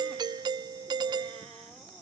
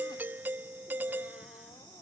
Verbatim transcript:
(no speech)